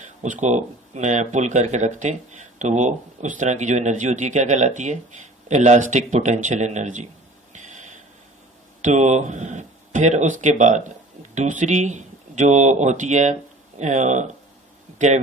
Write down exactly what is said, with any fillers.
उसको पुल करके रखते हैं, तो वो उस तरह की जो एनर्जी होती है क्या कहलाती है, इलास्टिक पोटेंशियल एनर्जी। तो फिर उसके बाद दूसरी जो होती है